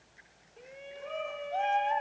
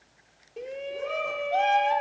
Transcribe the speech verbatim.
(no speech)